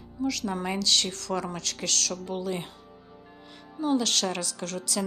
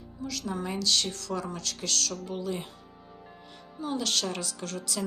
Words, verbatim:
Можна менші формочки, щоб були. Ну, але ще раз кажу, це